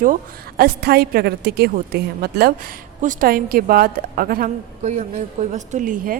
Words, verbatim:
जो अस्थाई प्रकृति के होते हैं। मतलब कुछ टाइम के बाद अगर हम कोई हमने कोई वस्तु ली है